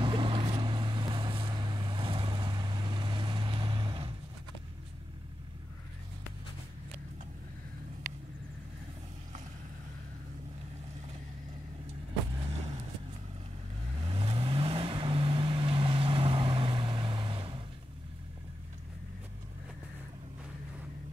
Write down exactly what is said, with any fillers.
(no speech)